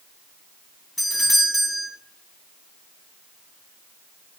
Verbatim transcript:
(no speech)